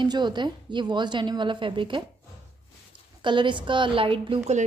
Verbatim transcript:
जो होता है ये वॉश डेनिम वाला फैब्रिक है। कलर इसका लाइट ब्लू कलर